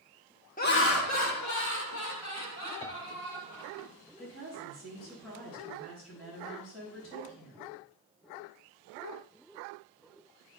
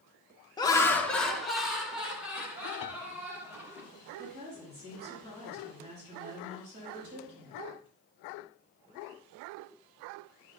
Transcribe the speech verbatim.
The cousin seemed surprised when Master Meadow Mouse overtook him.